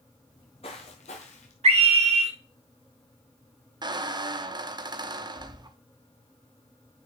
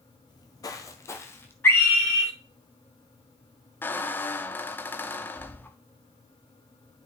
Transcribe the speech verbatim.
(no speech)